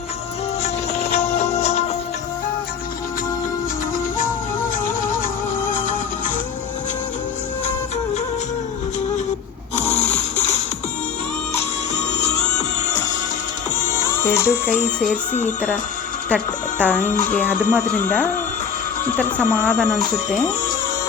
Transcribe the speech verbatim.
ಎರಡು ಕೈ ಸೇರಿಸಿ ಈ ಥರ ತಟ್ ತ ಹಿಂಗೆ ಅದು ಮಾಡೋದ್ರಿಂದ ಈ ಥರ ಸಮಾಧಾನ ಅನಿಸುತ್ತೆ.